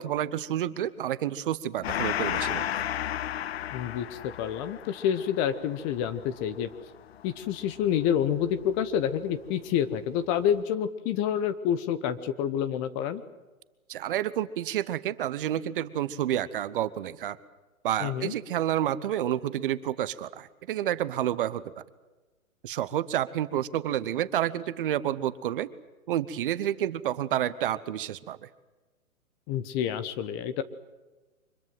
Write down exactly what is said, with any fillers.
কথা বলার একটা সুযোগ দিলে তারা কিন্তু স্বস্তি পায় তখন ওই পরিবেশের মধ্যে। উম বুঝতে পারলাম। তো শেষ যদি আরেকটা বিষয় জানতে চাই যে, কিছু শিশু নিজের অনুভূতি প্রকাশে দেখা যায় কি পিছিয়ে থাকে। তো তাদের জন্য কি ধরনের কৌশল কার্যকর বলে মনে করেন? যারা এরকম পিছিয়ে থাকে তাদের জন্য কিন্তু এরকম ছবি আঁকা, গল্প লেখা বা হুম, হুম। এই যে খেলনার মাধ্যমে অনুভূতিগুলি প্রকাশ করা, এটা কিন্তু একটা ভালো উপায় হতে পারে। সহজ চাপহীন প্রশ্ন করলে দেখবেন তারা কিন্তু একটু নিরাপদ বোধ করবে এবং ধীরে ধীরে কিন্তু তখন তারা একটা আত্মবিশ্বাস পাবে। জি, আসলে এটা